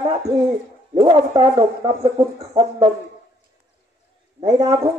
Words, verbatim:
นาทีหรือว่าอบตหนุ่มนามสกุลคำนนในนามของ